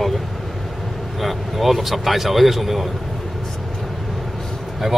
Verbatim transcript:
我嘅，啊，我六十大壽嗰啲送俾我嘅。